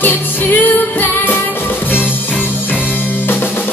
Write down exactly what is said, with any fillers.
get you back.